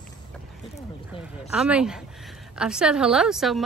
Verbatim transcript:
I mean, I've said hello so much.